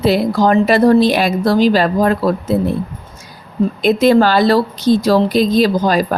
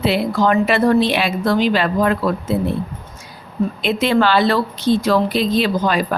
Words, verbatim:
ঘণ্টাধ্বনি একদমই ব্যবহার করতে নেই, এতে মা লক্ষ্মী চমকে গিয়ে ভয় পান।